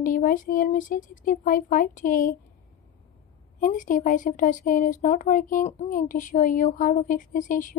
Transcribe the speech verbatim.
Device Realme C sixty-five five G. In this device, if touchscreen is not working, I'm going to show you how to fix this issue.